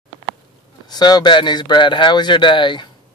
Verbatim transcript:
So, Bad News Brad, how was your day?